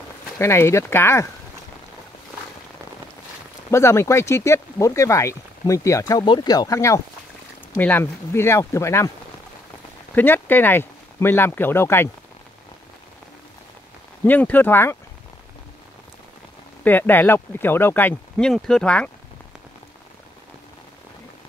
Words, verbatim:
Cái này đứt cá. Bây giờ mình quay chi tiết bốn cái vải mình tỉa theo bốn kiểu khác nhau. Mình làm video từ mọi năm. Thứ nhất, cây này mình làm kiểu đầu cành nhưng thưa thoáng, để, để lộc kiểu đầu cành nhưng thưa thoáng.